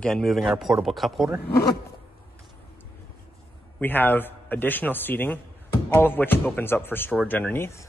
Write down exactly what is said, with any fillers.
Again, moving our portable cup holder. We have additional seating, all of which opens up for storage underneath.